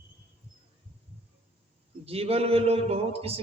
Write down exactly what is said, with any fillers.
जीवन में लोग बहुत किस्म